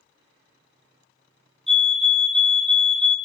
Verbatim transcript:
(no speech)